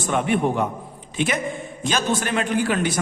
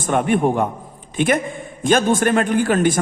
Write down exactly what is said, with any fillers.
दूसरा भी होगा। ठीक है, या दूसरे मेटल की कंडीशन